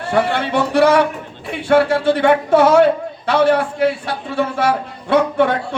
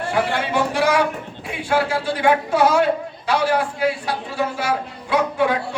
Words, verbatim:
সংগ্রামী বন্ধুরা, এই সরকার যদি ব্যর্থ হয় তাহলে আজকে এই ছাত্র জনতার রক্ত ব্যক্ত